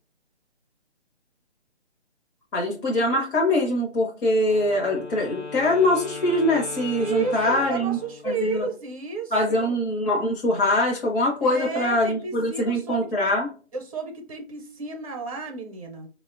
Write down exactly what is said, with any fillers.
A gente podia marcar mesmo, porque até nossos filhos, né, se Isso, até juntarem, nossos fazer filhos, fazer isso. um uma um churrasco, alguma coisa É, pra tem gente poder se piscina, eu soube reencontrar. eu soube que tem piscina lá menina.